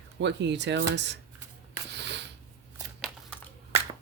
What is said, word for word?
What can you tell us?